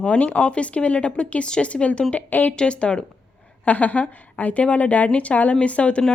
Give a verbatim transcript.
Morning ఆఫీస్కి వెళ్ళేటప్పుడు kiss చేసి వెళ్తుంటే ఏడ్ చేస్తాడు. అయితే వాళ్ళ డాడీని చాలా మిస్ అవుతున్నాడు.